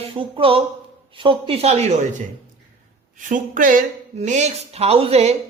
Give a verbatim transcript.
শুক্র শক্তিশালী রয়েছে। শুক্রের নেক্সট হাউসে